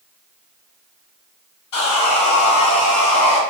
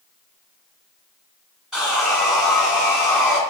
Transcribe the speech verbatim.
(no speech)